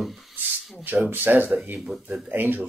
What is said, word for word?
Job says that he would, the angels